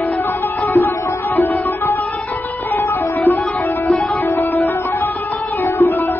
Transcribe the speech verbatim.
(no speech)